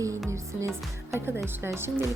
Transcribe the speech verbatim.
beğenirsiniz. Arkadaşlar şimdilik